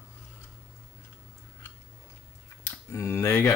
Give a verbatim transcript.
And there you go.